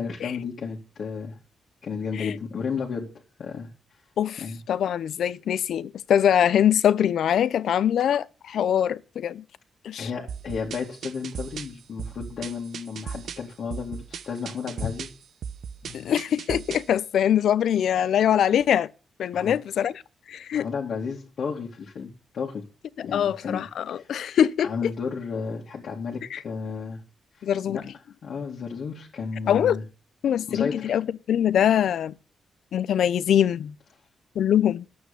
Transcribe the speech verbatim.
الأغاني دي كانت كانت جامدة جدا. إبراهيم الأبيض آه، اوف يعني طبعا، ازاي تنسي استاذة هند صبري معاه، كانت عاملة حوار بجد. هي هي بقت أستاذة هند صبري. مش المفروض دايما لما حد يتكلم في الموضوع ده يقول أستاذ محمود عبد العزيز؟ بس هند صبري لا يعلى عليها في ما هو البنات بصراحة. محمود عبد العزيز طاغي في الفيلم، طاغي. اه يعني كان بصراحة اه. عامل دور آه، الحاج عبد الملك آه، زرزور. لا اه الزرزور كان عموما آه، في ممثلين كتير مسيطر. قوي في الفيلم ده متميزين كلهم.